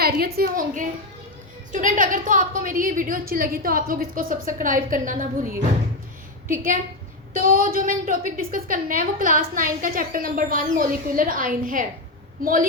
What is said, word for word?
खैरियत से होंगे स्टूडेंट। अगर तो आपको मेरी ये वीडियो अच्छी लगी तो आप लोग इसको सब्सक्राइब करना ना भूलिएगा, ठीक है। तो जो मैंने टॉपिक डिस्कस करना है वो क्लास नाइन का chapter number one molecular ion है।